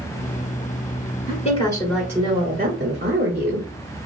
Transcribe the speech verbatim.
I think I should like to know all about them if I were you.